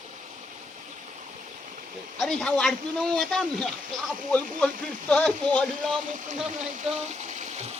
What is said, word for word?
अरे ह्या वाढपी न आता गोल गोल फिरतोय, बोलला मुकलं नाही तर